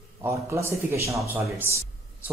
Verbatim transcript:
or classification of solids. So